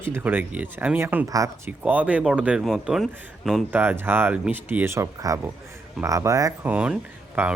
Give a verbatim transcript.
ধরে গিয়েছে। আমি এখন ভাবছি কবে বড়দের মতন নোনতা ঝাল মিষ্টি এসব খাবো। বাবা এখন